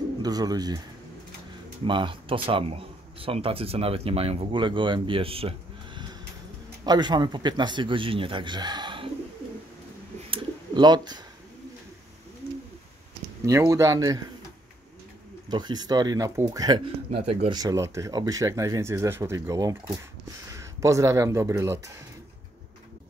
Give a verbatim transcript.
Dużo ludzi ma to samo. Są tacy, co nawet nie mają w ogóle gołębi jeszcze. A już mamy po piętnastej godzinie, także lot nieudany. Do historii na półkę na te gorsze loty. Oby się jak najwięcej zeszło tych gołąbków. Pozdrawiam, dobry lot.